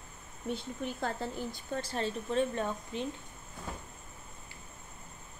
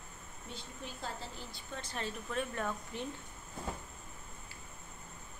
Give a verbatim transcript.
বিষ্ণুপুরি কাতান ইঞ্চ পাট শাড়ির উপরে ব্লক প্রিন্ট।